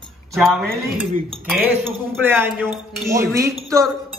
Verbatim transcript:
Chabeli, que es su cumpleaños, y Víctor